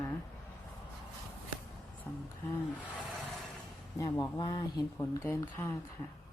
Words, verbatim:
สองข้างอย่าบอกว่าเห็นผลเกินคาดค่ะ